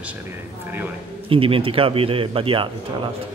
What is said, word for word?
serie inferiori. Indimenticabile Badiali, tra l'altro.